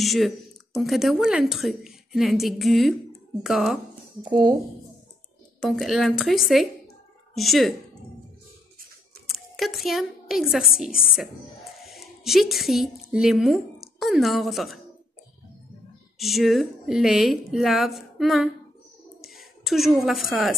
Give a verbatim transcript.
جو. دونك هذا هو الانترو. هنا عندي جو غا غو. دونك الانترو سي je. Quatrième exercice. J'écris les mots en ordre. Je les lave main. Toujours la phrase